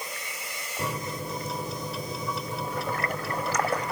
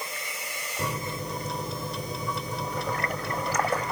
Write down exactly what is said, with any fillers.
(no speech)